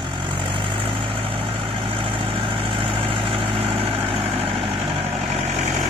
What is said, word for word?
(no speech)